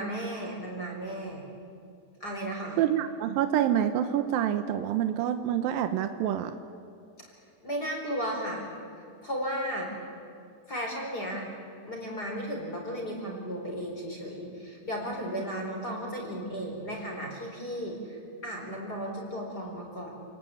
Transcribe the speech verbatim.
แน่มันมาแน่อะไรนะคะคือถามว่าเข้าใจไหมก็เข้าใจแต่ว่ามันก็มันก็แอบน่ากลัวอะไม่น่ากลัวค่ะ เพราะว่าแฟชั่นเนี้ยมันยังมาไม่ถึงเราก็เลยมีความกลัวไปเองเฉยๆเดี๋ยวพอถึงเวลาน้องตองก็จะอินเองในฐานะที่พี่อาบน้ำร้อนจนตัวพองมาก่อน